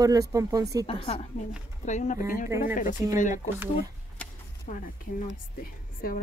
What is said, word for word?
Por los pomponcitos. Ajá, mira, trae una pequeña ah, abertura, pero sin la costura para que no esté, se abra.